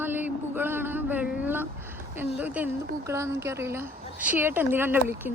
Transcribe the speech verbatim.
Lime പൂക്കളാണ്. വെള്ളം എന്തോ ഇത് എന്ത് പൂക്കളാന്ന് എനിക്കറിയില്ല. ഷിയേട്ട് എന്തിനാണ് വിളിക്കുന്നത്?